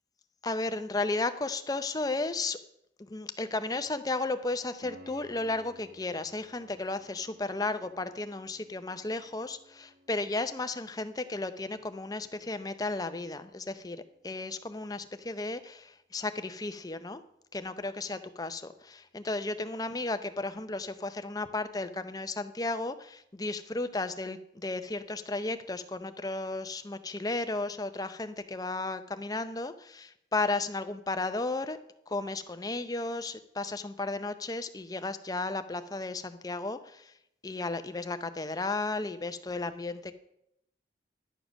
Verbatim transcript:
A ver, en realidad costoso es... El Camino de Santiago lo puedes hacer tú lo largo que quieras. Hay gente que lo hace súper largo partiendo de un sitio más lejos, pero ya es más en gente que lo tiene como una especie de meta en la vida. Es decir, es como una especie de sacrificio, ¿no? Que no creo que sea tu caso. Entonces yo tengo una amiga que, por ejemplo, se fue a hacer una parte del Camino de Santiago, disfrutas de, de ciertos trayectos con otros mochileros o otra gente que va caminando, paras en algún parador, comes con ellos, pasas un par de noches y llegas ya a la plaza de Santiago y, a la- y ves la catedral y ves todo el ambiente